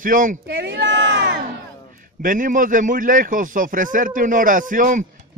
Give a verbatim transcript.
¡Que vivan! Venimos de muy lejos a ofrecerte una oración.